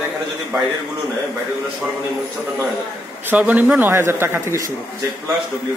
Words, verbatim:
এখানে যদি বাইরের গুলো নেয় বাইরের গুলো সর্বনিম্ন হচ্ছে নয় হাজার টাকা, সর্বনিম্ন নয় হাজার টাকা থেকে শুরু। Z plus W